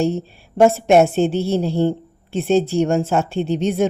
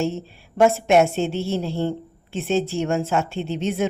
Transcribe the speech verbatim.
ਬਸ ਪੈਸੇ ਦੀ ਹੀ ਨਹੀਂ, ਕਿਸੇ ਜੀਵਨ ਸਾਥੀ ਦੀ ਵੀ ਜ਼ਰੂਰਤ